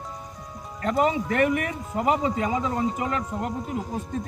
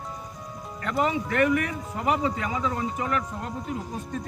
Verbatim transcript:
এবং দেউলির সভাপতি আমাদের অঞ্চলের সভাপতির উপস্থিতি